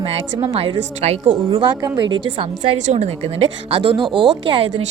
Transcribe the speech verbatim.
Maximum ആ ഒരു strike ഒഴിവാക്കാൻ വേണ്ടിയിട്ട് സംസാരിച്ചുകൊണ്ട് നിൽക്കുന്നുണ്ട്. അതൊന്ന് ഓക്കെ ആയതിനു